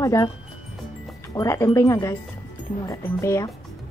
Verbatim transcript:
Ada orek tempenya guys, ini orek tempe ya.